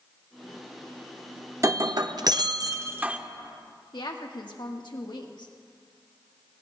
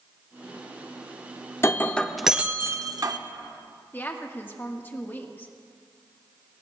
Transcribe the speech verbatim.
The Africans formed two wings.